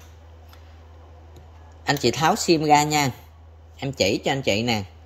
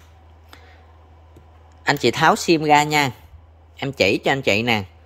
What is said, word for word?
Anh chị tháo sim ra nha, em chỉ cho anh chị nè.